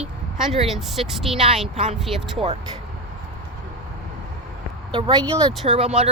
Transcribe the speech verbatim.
one hundred sixty-nine pound-feet of torque. The regular turbo motor